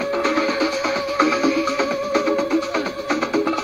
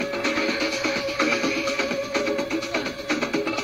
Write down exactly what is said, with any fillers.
(no speech)